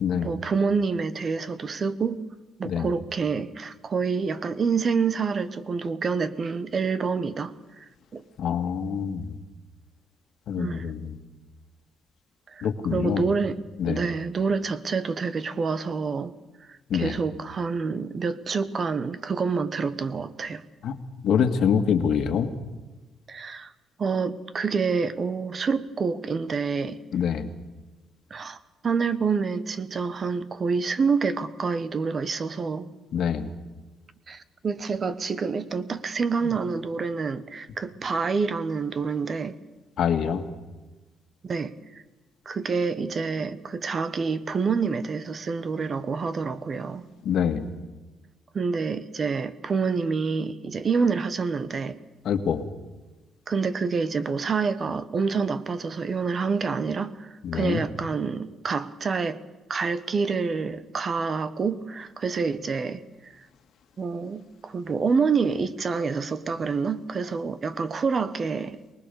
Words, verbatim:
뭐 네. 부모님에 대해서도 쓰고 뭐 네. 그렇게 거의 약간 인생사를 조금 녹여낸 앨범이다. 아, 음. 그리고 노래, 네. 네, 노래 자체도 되게 좋아서 계속 네. 한 몇 주간 그것만 들었던 것 같아요. 노래 제목이 뭐예요? 어, 그게 어, 수록곡인데 네. 한 앨범에 진짜 한 거의 스무 개 가까이 노래가 있어서 네. 근데 제가 지금 일단 딱 생각나는 노래는 그 바이라는 노래인데 바이요? 네. 그게 이제 그 자기 부모님에 대해서 쓴 노래라고 하더라고요. 네. 근데 이제 부모님이 이제 이혼을 하셨는데 아이고. 근데 그게 이제 뭐 사이가 엄청 나빠져서 이혼을 한 게 아니라 그냥 네. 약간 각자의 갈 길을 가고 그래서 이제 어, 그 뭐 어머니 입장에서 썼다 그랬나? 그래서 약간 쿨하게